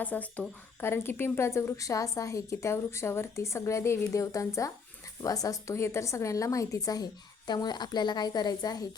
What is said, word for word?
असतो, कारण की पिंपळाचं वृक्ष असा आहे की त्या वृक्षावरती सगळ्या देवी देवतांचा वास असतो, हे तर सगळ्यांना माहितीच आहे. त्यामुळे आपल्याला काय करायचं आहे